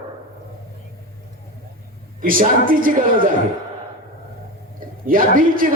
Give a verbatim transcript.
की शांतीची गरज आहे, या बिलची